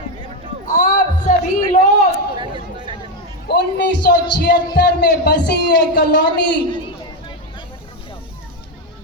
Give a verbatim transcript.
आप सभी लोग उन्नीस सौ छिहत्तर में बसी ये कॉलोनी